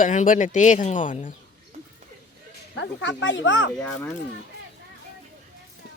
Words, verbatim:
ปิดทันเบิร์ดในเต้ทางงอนนะเราสิขับไปอยู่บ่ยามัน